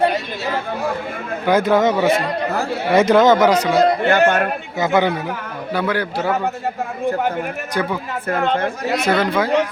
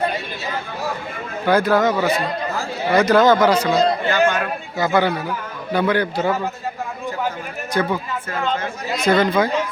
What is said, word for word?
రైతుల వ్యాపారస్తులు రైతుల వ్యాపారస్తుల వ్యాపారం వ్యాపారమేనా? నెంబర్ చెప్తారా? చెప్పు. Seven five seven five